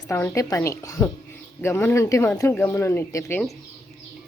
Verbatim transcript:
చేస్తూ ఉంటే పని, గమ్మునుంటే మాత్రం గమ్మునున్నట్టే ఫ్రెండ్స్.